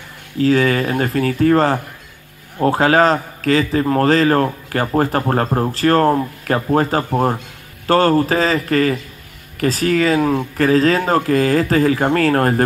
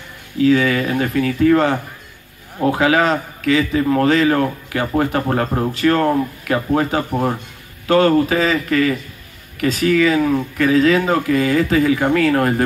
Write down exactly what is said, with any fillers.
y de, en definitiva, ojalá que este modelo que apuesta por la producción, que apuesta por todos ustedes que, que siguen creyendo que este es el camino, el de